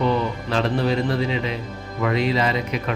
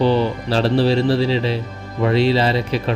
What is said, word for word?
അപ്പോൾ നടന്നു വരുന്നതിനിടെ വഴിയിൽ ആരൊക്കെ